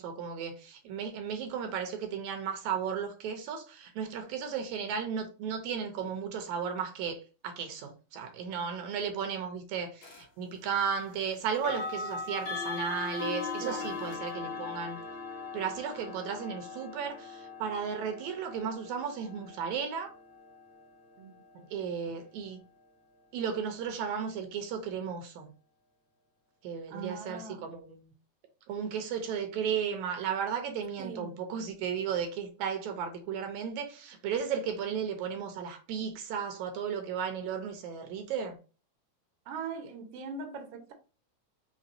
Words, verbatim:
o como que en, Me- en México me pareció que tenían más sabor los quesos. Nuestros quesos en general no, no tienen como mucho sabor más que a queso. O sea, es- no, no, no le ponemos, viste, ni picante, salvo los quesos así artesanales. Eso sí puede ser que le pongan. Pero así los que encontrás en el súper, para derretir lo que más usamos es mozzarella eh, y, y lo que nosotros llamamos el queso cremoso, que vendría a ser así Ah, como, como un queso hecho de crema. La verdad que te miento un sí. poco si te digo de qué está hecho particularmente, pero ese es el que ponele, le ponemos a las pizzas o a todo lo que va en el horno y se derrite. Ay, entiendo perfectamente.